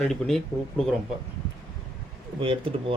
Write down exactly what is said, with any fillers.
Ready பண்ணி கொடுக்குறோம். இப்போ இப்போ எடுத்துகிட்டு போகிறோம்.